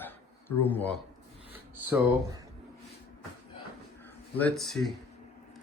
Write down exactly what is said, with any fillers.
room wall. So let's see.